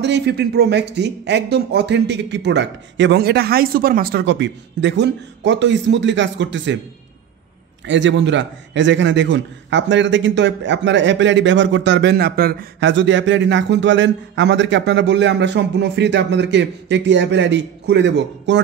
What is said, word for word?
আমাদের এই fifteen pro ম্যাক্সটি একদম অথেন্টিক একটি প্রোডাক্ট এবং এটা হাই সুপার মাস্টার কপি। দেখুন কত স্মুথলি কাজ করতেছে। এই যে বন্ধুরা, এই যে এখানে দেখুন, আপনার এটাতে কিন্তু আপনারা অ্যাপেল আইডি ব্যবহার করতে পারবেন। আপনার যদি অ্যাপেল আইডি না খুলতে পারেন, আমাদেরকে আপনারা বললে আমরা সম্পূর্ণ ফ্রিতে আপনাদেরকে একটি অ্যাপেল আইডি খুলে দেবো। কোনো